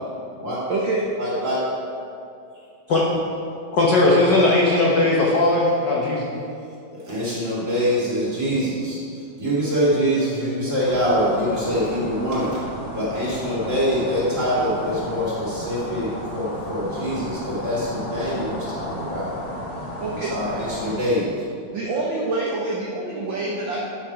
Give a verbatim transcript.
What? Okay. Like, like, Quint- Quinteros, isn't the Ancient of Days the Father, not Jesus? The Ancient of Days is Jesus. You can say Jesus, you can say Yahweh, you can say either one. But Ancient of Days, that title is more specific for, for Jesus, because that's the name we're talking about. Okay. It's our Ancient of Days. The only way, okay, the only way that I